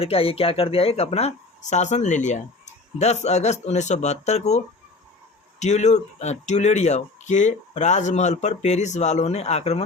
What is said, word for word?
क्या ये क्या कर दिया, एक अपना शासन ले लिया। दस अगस्त उन्नीस सौ बहत्तर को ट्यूलो ट्यूलेरिया के राजमहल पर पेरिस वालों ने आक्रमण